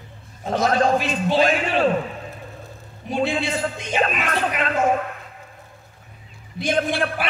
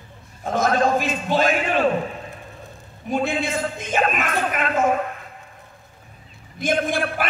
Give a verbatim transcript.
Kalau ada office boy gitu loh, kemudian dia setiap masuk kantor dia punya